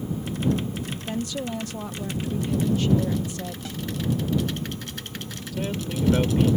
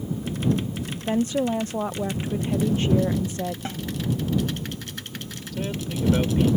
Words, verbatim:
Then Sir Lancelot wept with heavy cheer and said, "Sad thing about being